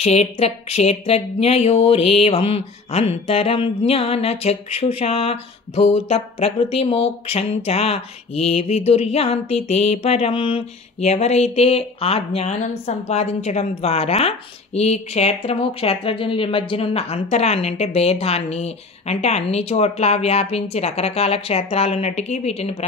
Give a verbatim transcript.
क्षेत्रक्षेत्रज्ञयोरेवम् अन्तरं ज्ञानचक्षुषा భూతప్రకృతిమోక్షంచ ఏ విదుర్యాంతి తే పరం. ఎవరైతే ఆ జ్ఞానం సంపాదించడం ద్వారా ఈ క్షేత్రము క్షేత్రజ్ఞుల మధ్యనున్న అంతరాన్ని అంటే భేదాన్ని, అంటే అన్ని చోట్ల వ్యాపించి రకరకాల క్షేత్రాలు ఉన్నట్టుకి వీటిని